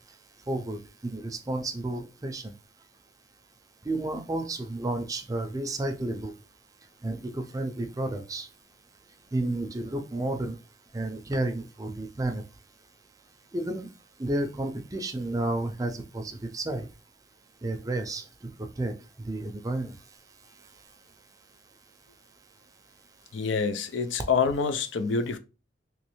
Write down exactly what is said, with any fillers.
forward in a responsible fashion. Puma also launched uh, recyclable and eco-friendly products, aiming to look modern and caring for the planet. Even their competition now has a positive side, a race to protect the environment. Yes, it's almost beautiful